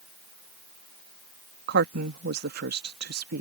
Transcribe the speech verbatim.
Carton was the first to speak.